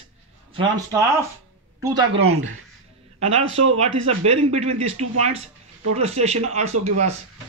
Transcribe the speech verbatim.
from staff to the ground. And also what is the bearing between these two points? Total station also give us